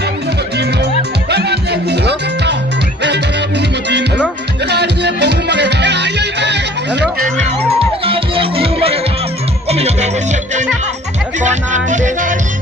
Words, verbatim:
Hello? Hello? Hello?